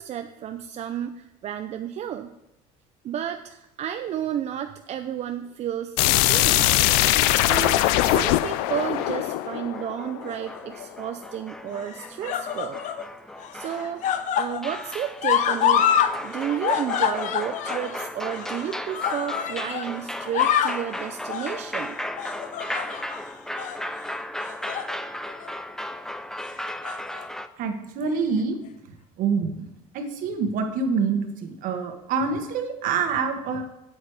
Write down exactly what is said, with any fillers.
sunset from some random hill. But I know not everyone feels the same. Some people just find long drive exhausting or stressful. So, uh, what's your take on it? Do you enjoy road trips or do you prefer flying straight to your destination? Actually, oh, I see what you mean to see. Uh, honestly, I have a